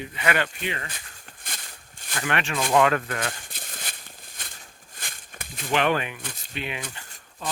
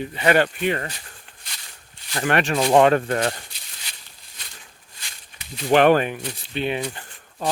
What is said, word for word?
head up here, I imagine a lot of the dwellings being